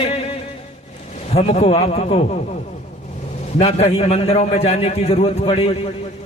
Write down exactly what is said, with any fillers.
हमको आपको ना कहीं मंदिरों में जाने की जरूरत पड़ी,